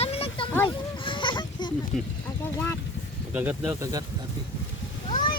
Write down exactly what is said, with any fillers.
Kami nagtambay. Kagagat. Kagagat daw, kagat ate. Uy,